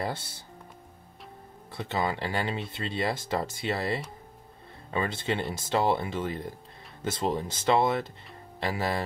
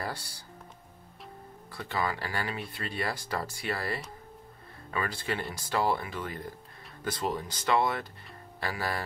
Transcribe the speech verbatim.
S. Click on anemone three D S dot C I A, and we're just going to install and delete it. This will install it, and then